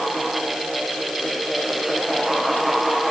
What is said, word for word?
(no speech)